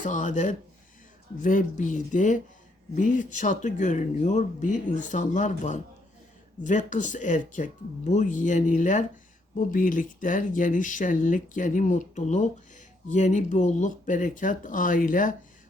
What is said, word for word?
saadet ve bir de bir çatı görünüyor, bir insanlar var ve kız erkek. Bu yeniler, bu birlikler, yeni şenlik, yeni mutluluk, yeni bolluk, bereket, aile,